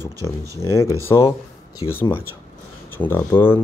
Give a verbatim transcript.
속점이지. 그래서 디귿은 맞아. 정답은